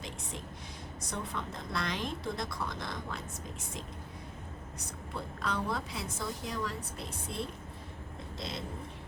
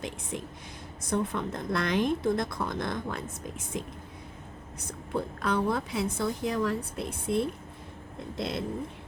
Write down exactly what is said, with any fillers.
spacing. So from the line to the corner, one spacing. So put our pencil here, one spacing, and then